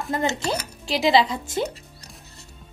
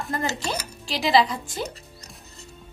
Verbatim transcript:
আপনাদেরকে কেটে দেখাচ্ছি।